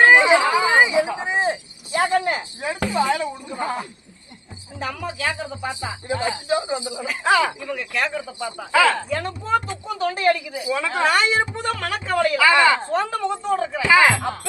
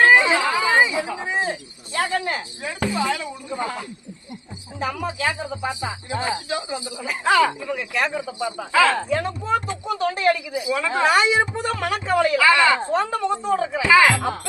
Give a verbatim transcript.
இந்த அம்மா கேக்குறத பார்த்தா இவங்க கேக்குறத பார்த்தா எனக்கும் துக்கம் தொண்டை அடிக்குது. நான் இருப்பதும் மனக்கவலையில சொந்த முகத்தோடு இருக்கிறேன்.